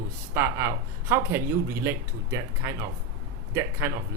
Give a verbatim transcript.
start out, how can you relate to that kind of that kind of